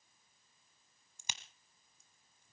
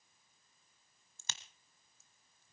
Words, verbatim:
(no speech)